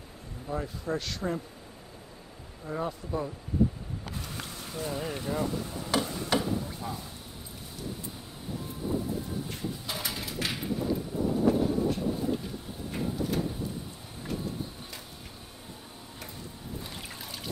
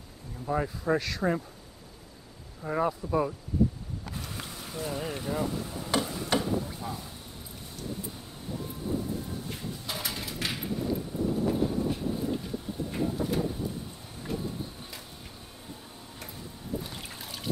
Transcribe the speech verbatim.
You can buy fresh shrimp right off the boat. Yeah, there you go. Wow.